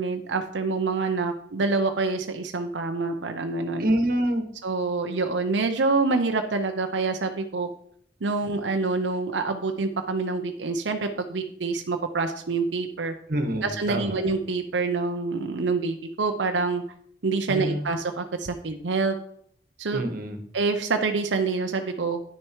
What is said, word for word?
After mo manganak, dalawa kayo sa isang kama parang gano'n. Hmm. So, yoon medyo mahirap talaga kaya sabi ko nung ano, nung aabutin pa kami ng weekends siyempre 'pag weekdays mapa-process mo yung paper, Mm, kaso tama. naiwan yung paper nung nung baby ko parang hindi siya Hmm. naipasok agad sa PhilHealth. So, Mm. eh, Saturday, Sunday 'no sabi ko